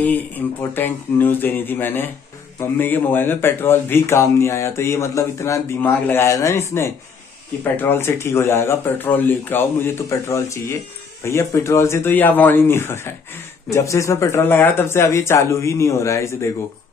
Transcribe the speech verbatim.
Important news देनी थी मैंने। मम्मी के मोबाइल में पेट्रोल भी काम नहीं आया, तो ये मतलब इतना दिमाग लगाया था ना इसने कि पेट्रोल से ठीक हो जाएगा, पेट्रोल लेके आओ, मुझे तो पेट्रोल चाहिए। भैया पेट्रोल से तो ये अब ऑन ही नहीं हो रहा है। जब से इसमें पेट्रोल लगाया तब से अब ये चालू ही नहीं हो रहा है। इसे देखो।